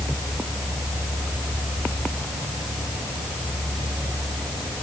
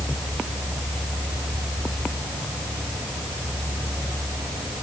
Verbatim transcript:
(no speech)